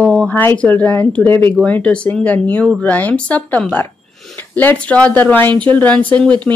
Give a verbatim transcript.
Oh, hi children, today we're going to sing a new rhyme, September. Let's start the rhyme. Children, sing with me.